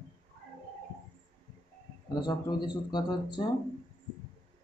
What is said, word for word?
তাহলে সবচেয়ে বেশি সুদ কত হচ্ছে?